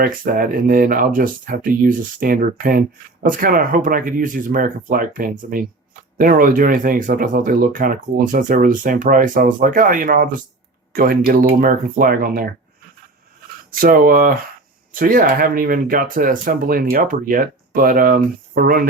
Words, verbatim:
corrects that, and then I'll just have to use a standard pen. I was kind of hoping I could use these American flag pens. I mean, they don't really do anything except I thought they looked kind of cool, and since they were the same price, I was like, oh, you know, I'll just go ahead and get a little American flag on there. So, uh, so yeah, I haven't even got to assembling the upper yet, but um, for running